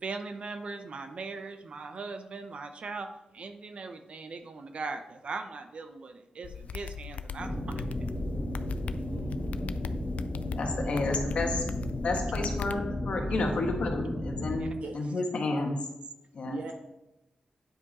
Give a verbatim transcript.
family members, my marriage, my husband, my child, anything and everything, they going to God because I'm not dealing with it. It's in His hands and I'm fine. That's the, that's the best best place for, for you know for you to put them is in in His hands. Yeah. yeah.